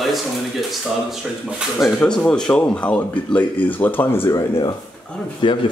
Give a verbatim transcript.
So I'm going to get started straight to my first. Wait, first of all, show them how a bit late is. What time is it right now? I don't know. Do you have your